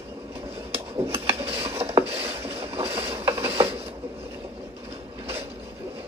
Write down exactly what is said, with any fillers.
(no speech)